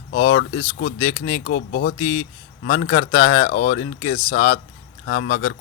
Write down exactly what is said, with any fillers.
और इसको देखने को बहुत ही मन करता है और इनके साथ हम अगर